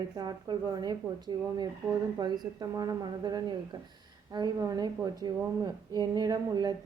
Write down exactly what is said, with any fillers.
ஆட்கொள்பவனை போற்றி. ஓம் எப்போதும் பரிசுத்தமான மனதுடன் இருக்க அகழ்பவனை போற்றி. ஓம் என்னிடம் உள்ள